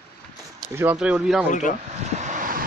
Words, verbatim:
Takže vám tady odbírám auto.